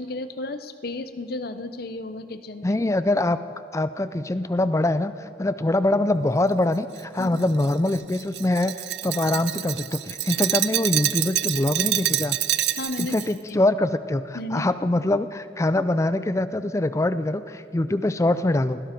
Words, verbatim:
के लिए थोड़ा स्पेस मुझे ज्यादा चाहिए होगा किचन में। नहीं, अगर आप आपका किचन थोड़ा बड़ा है ना, मतलब थोड़ा बड़ा मतलब बहुत बड़ा नहीं, हाँ मतलब नॉर्मल स्पेस उसमें है, तो आप आराम से कर सकते हो। इनफैक्ट आपने वो यूट्यूबर्स के ब्लॉग नहीं देखे क्या? हाँ मैंने इनफैक्ट एक चीज देखे। और कर सकते हो, मैंने आप मतलब खाना बनाने के साथ साथ उसे रिकॉर्ड भी करो, यूट्यूब पे शॉर्ट्स में डालो।